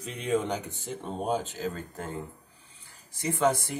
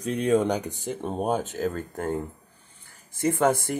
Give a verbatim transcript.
video and I can sit and watch everything. See if I see